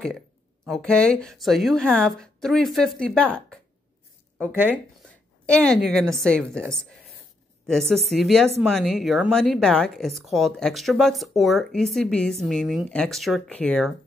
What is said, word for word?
Okay, so you have three hundred fifty back. Okay, and you're going to save this. This is C V S money, your money back. It's called Extra Bucks or E C Bs, meaning Extra Care